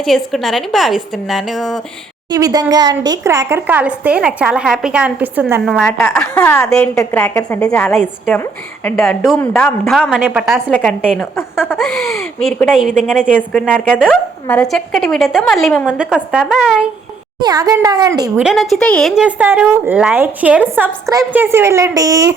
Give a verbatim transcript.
చేసుకున్నారని భావిస్తున్నాను. ఈ విధంగా అండి క్రాకర్ కాలిస్తే నాకు చాలా హ్యాపీగా అనిపిస్తుంది అన్నమాట. అదేంటో క్రాకర్స్ అంటే చాలా ఇష్టం, డూమ్ డామ్ డామ్ అనే పటాసుల కంటేను. మీరు కూడా ఈ విధంగానే చేసుకున్నారు కదా. మరో చక్కటి వీడియోతో మళ్ళీ మేము ముందుకు వస్తా. బాయ్. ఆగండి ఆగండి వీడియో నచ్చితే ఏం చేస్తారు? లైక్, షేర్, సబ్స్క్రైబ్ చేసి వెళ్ళండి.